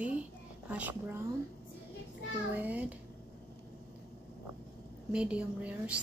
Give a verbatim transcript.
hash brown, red, medium rare.